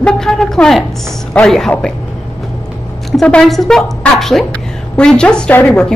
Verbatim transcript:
what kind of clients are you helping? And so Barney says, well, actually, we just started working